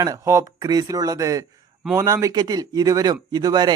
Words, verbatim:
ആണ് ഹോപ്പ് ക്രീസിലുള്ളത്. മൂന്നാം വിക്കറ്റിൽ ഇരുവരും ഇതുവരെ